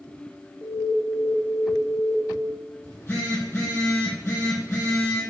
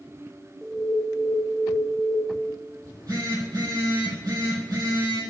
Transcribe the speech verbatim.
(no speech)